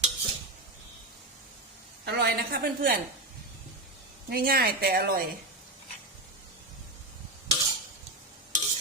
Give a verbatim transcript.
อร่อยนะคะเพื่อนๆง่ายๆแต่อร่อย